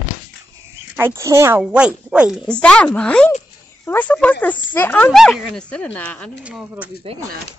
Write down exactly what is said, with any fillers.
I can't wait. Wait, is that mine? Am I supposed to sit on that? You're gonna sit in that. I don't know if it'll be big enough.